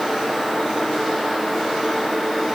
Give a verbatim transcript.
(no speech)